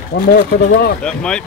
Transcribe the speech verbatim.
One more for the rock. That might